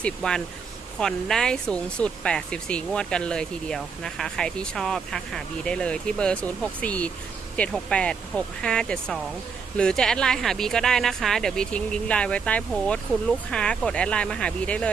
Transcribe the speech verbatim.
สิบวันผ่อนได้สูงสุดแปดสิบสี่งวดกันเลยทีเดียวนะคะใครที่ชอบทักหาบีได้เลยที่เบอร์ศูนย์ หก สี่ เจ็ด หก แปด หก ห้า เจ็ด สองหรือจะแอดไลน์หาบีก็ได้นะคะเดี๋ยวบีทิ้งลิงก์ไลน์ไว้ใต้โพสต์คุณลูกค้ากดแอดไลน์มาหาบีได้เลย